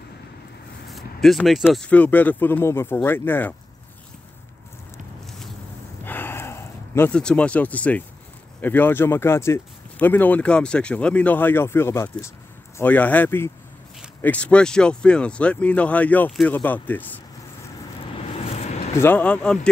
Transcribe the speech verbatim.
This makes us feel better for the moment, for right now. Nothing too much else to say. If y'all enjoy my content, let me know in the comment section. Let me know how y'all feel about this. Are y'all happy? Express your feelings. Let me know how y'all feel about this. Because I'm, I'm, I'm